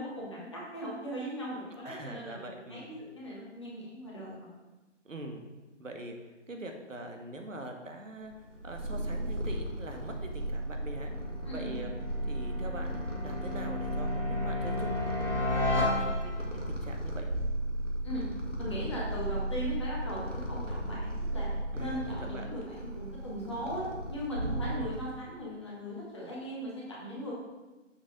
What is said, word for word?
cuối cùng bạn cắt cái hông chơi với nhau được á, cho À, nên là ra mình vậy. thấy cái cái này nó cũng nhan nhản ngoài đời mà. Ừm, vậy cái việc, ờ, nếu mà đã, ờ, so sánh ganh tị làm mất đi tình cảm bạn bè ấy, vậy, ờ, Ừm. thì theo bạn làm thế nào để cho những bạn chơi chung có thể giảm đi cái cái cái tình trạng như vậy? Ừm, mình nghĩ là từ đầu tiên phải bắt đầu từ cái khâu chọn bạn, tức là nên Ừm, chọn chọn những bạn. người bạn cùng cái tần số á. Như mình không phải là người so sánh, mình là người thích sự an yên, mình sẽ chọn những người